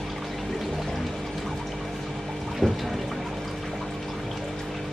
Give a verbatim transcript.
(no speech)